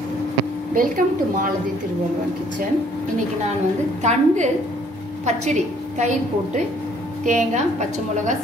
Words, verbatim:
Welcome to Malathi Thiruvalluvan kitchen. இன்னைக்கு நான் வந்து தண்டு பச்சடி தயிர் போட்டு தேங்காய் பச்சை மிளகாய்